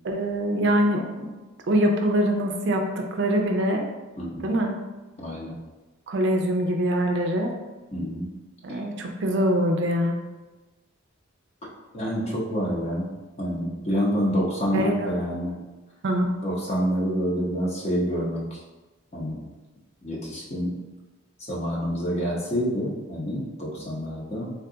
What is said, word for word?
Eee, yani o yapıları nasıl yaptıkları bile, Hı hı. değil mi? Aynen. Kolezyum gibi yerleri. Hı hı. Eee, çok güzel olurdu yani. Yani çok var ya. Hani bir yandan Evet. doksanlarda yani Hı hı. doksanları böyle biraz şey görmek, hani yetişkin zamanımıza gelseydi, hani doksanlarda